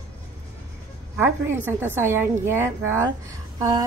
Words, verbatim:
Hi friends, Santa Sayang here. Well, uh,